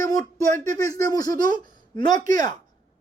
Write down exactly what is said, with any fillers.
twenty piece দেবো শুধু Nokia